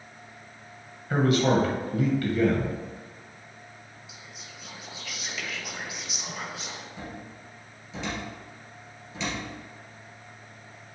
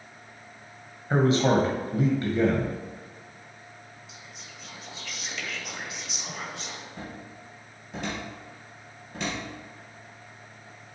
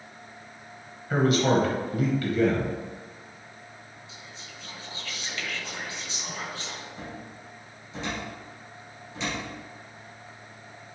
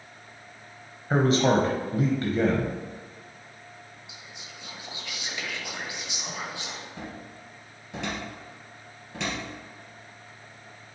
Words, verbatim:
Harold's heart leaped again.